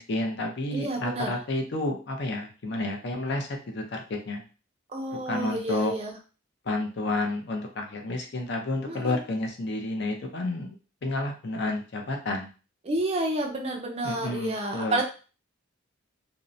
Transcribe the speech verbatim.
Sekian, tapi Iya, benar. rata-rata itu, apa ya, gimana ya, kayak meleset gitu targetnya. Bukan Oh, iya untuk iya. bantuan untuk rakyat miskin, tapi untuk Mhm. keluarganya sendiri. Nah, itu kan penyalahgunaan jabatan. Iya iya, benar benar, iya. Mhm, betul. Apalagi